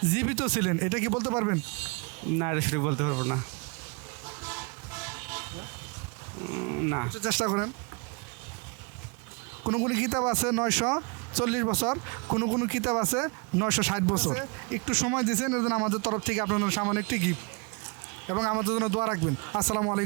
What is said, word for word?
জীবিত ছিলেন, এটা কি বলতে পারবেন? না, এটা সঠিক বলতে পারবো না। না, চেষ্টা করেন। কোনো কোনো কিতাব আছে নয়শো চল্লিশ বছর, কোনো কোনো কিতাব আছে নয়শো ষাট বছর। একটু সময় দিয়েছেন, এর জন্য আমাদের তরফ থেকে আপনাদের সামান্য একটি গিফট, এবং আমাদের জন্য দোয়া রাখবেন। আসসালামু আলাইকুম।